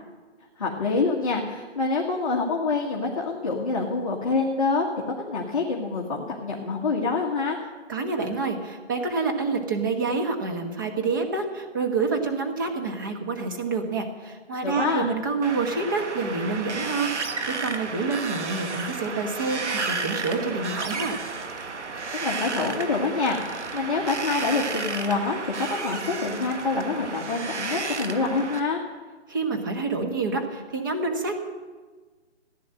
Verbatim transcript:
Hợp lý luôn nha. Mà nếu có người hổng có quen dùng mấy cái ứng dụng như là Google Calendar thì có cách nào khác để mọi người vẫn cập nhật mà hông có bị rối hông ha? Có nha bạn ơi, bạn có thể là in lịch trình ra giấy hoặc là làm file pê đê ép đó, rồi gửi vào trong nhóm chat để mà ai cũng có thể xem được nè. Ngoài Được ra thì á. mình có Google Sheet đó, dần bị đơn giản hơn, chỉ cần là gửi lên mạng cái sửa tờ xe hoặc là chỉnh sửa trên điện thoại ha. Chắc mình phải thử mới được á nha. Mà nếu cả hai đã lịch trình nhiều lần á thì có cách nào xác định hai đâu là cái hoạt động quan trọng nhất cho mình giữ lại hông ha? Khi mà phải thay đổi nhiều đó thì nhóm nên xác